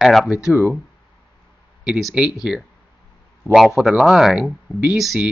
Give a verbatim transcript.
add up with two, it is eight here. While for the line B C,